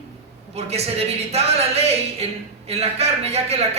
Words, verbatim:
porque se debilitaba la ley en, en la carne, ya que la